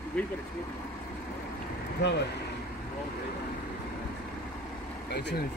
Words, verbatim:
Wait, but it's moving. Давай.